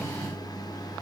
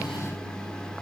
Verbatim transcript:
(no speech)